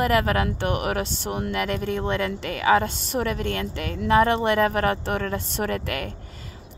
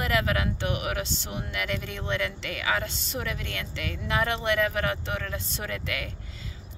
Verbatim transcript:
Reveranto orasun nerevri lerente, arasura veriente, nara leverator rasurete.